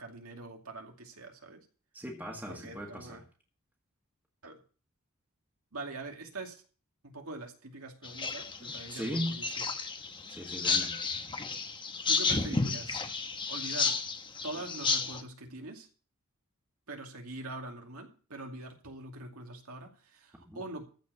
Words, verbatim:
sacar dinero para lo que sea, ¿sabes? Sí pasa, sí Porque de puede todas maneras... pasar. Vale, a ver, esta es un poco de las típicas preguntas, pero también ya por Sí, curiosidad. sí, sí, dime. ¿Tú qué preferirías? ¿Olvidar todos los recuerdos que tienes, pero seguir ahora normal, pero olvidar todo lo que recuerdas hasta ahora? ¿O no